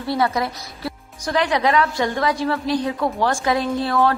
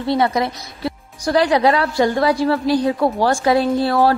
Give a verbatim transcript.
भी ना करें। सो गाइज, अगर आप जल्दबाजी में अपने हेयर को वॉश करेंगे और